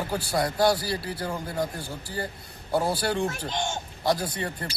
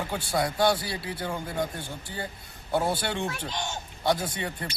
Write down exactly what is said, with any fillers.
ਕੁਝ ਸਹਾਇਤਾ ਅਸੀਂ ਇਹ ਟੀਚਰ ਹੋਣ ਦੇ ਨਾਤੇ ਸੋਚੀ ਹੈ ਔਰ ਉਸੇ ਰੂਪ 'ਚ ਅੱਜ ਅਸੀਂ ਇੱਥੇ